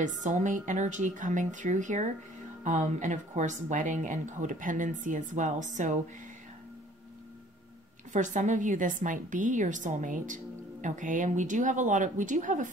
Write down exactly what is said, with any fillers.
soulmate energy coming through here, um, and of course wedding and codependency as well. So for some of you, this might be your soulmate, okay? And we do have a lot of, we do have a